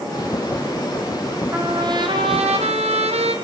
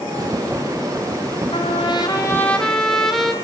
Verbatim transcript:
(no speech)